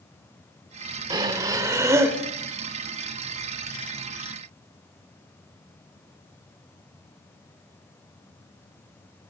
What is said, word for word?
(no speech)